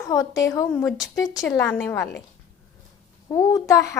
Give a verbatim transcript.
होते हो मुझ पे चिल्लाने वाले? Who the hell